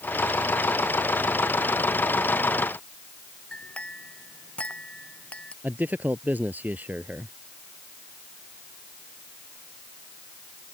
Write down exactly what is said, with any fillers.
A difficult business, he assured her.